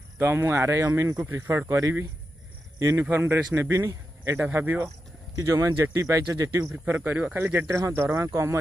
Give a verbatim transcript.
तो मु आरआई अमीन को प्रिफर करी यूनिफॉर्म ड्रेस नेबिनी एटा भाव कि जो मैंने जेटी पाइच जेटी को प्रिफर कर खाली जेटी हाँ दरमा कम